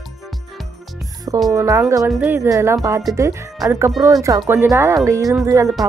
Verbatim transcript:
so நாங்கள் வந்து இதெல்லாம் பார்த்துட்டு அதுக்கப்புறம் கொஞ்ச நேரம் அங்கே இருந்து அந்த